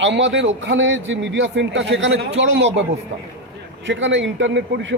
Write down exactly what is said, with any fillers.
আমাদের ওখানে যে মিডিয়া সেন্টার সেখানে চরম অব্যবস্থা, সেখানে ইন্টারনেট পরিষেবা